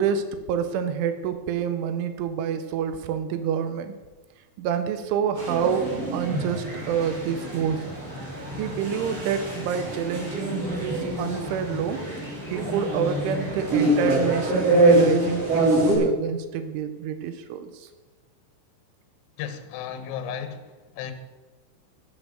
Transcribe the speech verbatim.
poorest person had to pay money to buy salt from the government. Gandhi saw how unjust uh, this was. He believed that by challenging this unfair law, he could awaken the entire nation realizing its against the British rules. Yes, uh, you are right. Like